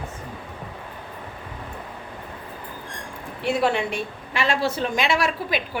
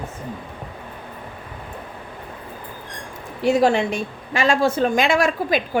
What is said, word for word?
ఇదిగోనండి నల్ల పూసలు మెడ వరకు పెట్టుకో